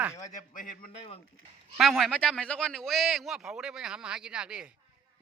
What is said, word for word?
ว่าจะไปเห็นมันได้บ้างมาหอยมาจำให้สักวันนี่เว้ยงัวเผาได้ไปหามาหากินยากดิ